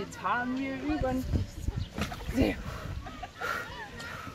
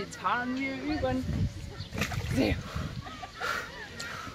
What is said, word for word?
Jetzt fahren wir über den See.